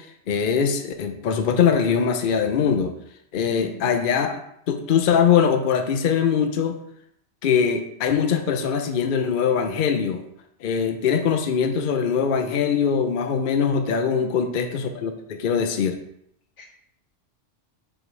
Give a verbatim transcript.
es, eh, por supuesto, la religión más allá del mundo. Eh, allá, tú, tú sabes, bueno, o por aquí se ve mucho que hay muchas personas siguiendo el nuevo evangelio. Eh, ¿tienes conocimiento sobre el nuevo evangelio, más o menos, o te hago un contexto sobre lo que te quiero decir?